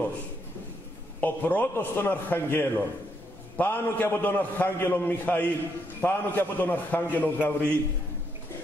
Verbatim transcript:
ο πρώτος των αρχαγγέλων, πάνω και από τον αρχάγγελο Μιχαήλ, πάνω και από τον αρχάγγελο Γαβριήλ,